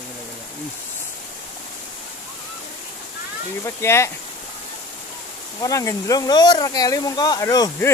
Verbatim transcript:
Iki pakai. Warna genjlong lur, kali mongko. Aduh.